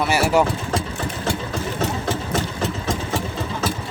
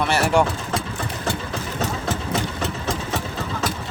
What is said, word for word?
Mamaya nito.